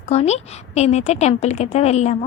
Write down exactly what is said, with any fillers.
కొని మేమైతే టెంపుల్కి అయితే వెళ్ళాము.